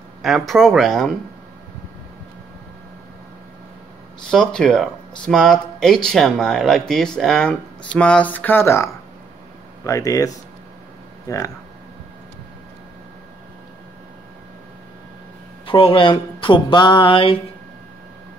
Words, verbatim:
and program software, smart H M I like this, and smart SCADA like this. Yeah. Program provide